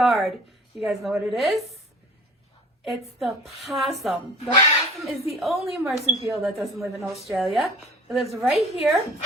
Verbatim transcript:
yard. You guys know what it is? It's the possum. The possum is the only marsupial that doesn't live in Australia. It lives right here